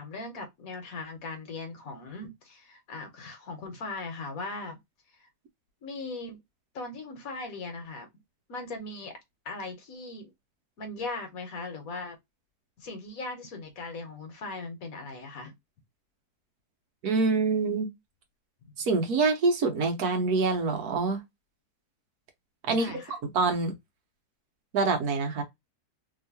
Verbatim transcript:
ถามเรื่องกับแนวทางการเรียนของอ่าของคุณฝ้ายอะค่ะว่ามีตอนที่คุณฝ้ายเรียนนะคะมันจะมีอะไรที่มันยากไหมคะหรือว่าสิ่งที่ยากที่สุดในการเรียนของคุณฝ้ายมันเป็นอะไรอะคะอืมสิ่งที่ยากที่สุดในการเรียนเหรอ อันนี้ใช่คือขค่ะองตอนระดับไหนนะคะ